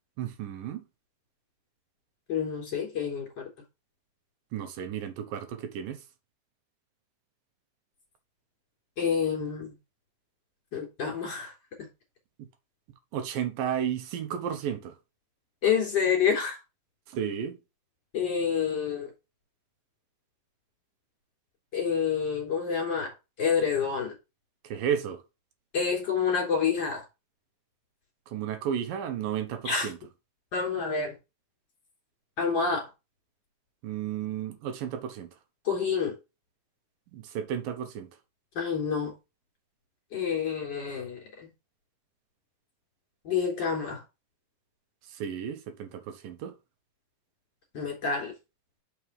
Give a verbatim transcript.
Ujú. pero no sé qué hay en el cuarto. No sé, mira en tu cuarto qué tienes. Em, Cama. Ochenta y cinco por ciento. ¿En serio? Sí. Eh, eh, ¿Cómo se llama? Edredón. ¿Qué es eso? Es como una cobija. Como una cobija, noventa por ciento. Vamos a ver. Almohada. Mm, ochenta por ciento. Cojín. Setenta por ciento. Ay, no. Eh, Dije cama. Sí, setenta por ciento. Metal.